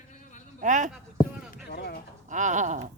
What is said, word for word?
ഏ ആ ആ